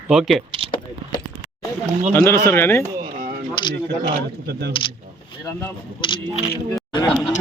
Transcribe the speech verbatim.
okay అందరూ వస్తారు కానీ